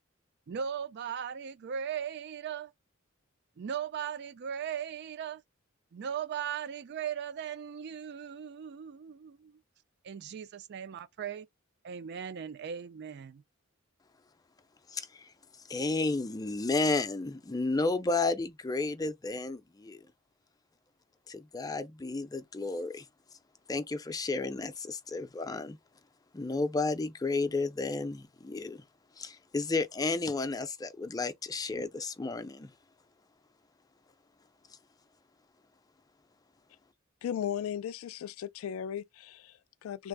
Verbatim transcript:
Nobody greater, nobody greater, nobody greater than you. In Jesus' name I pray. Amen and amen. Amen. Nobody greater than you. To God be the glory. Thank you for sharing that, Sister Yvonne. Nobody greater than you. Is there anyone else that would like to share this morning? Good morning. This is Sister Terry. God bless.